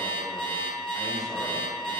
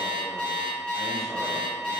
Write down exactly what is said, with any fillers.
I am sorry.